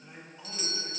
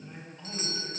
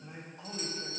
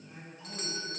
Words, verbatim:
And I always try to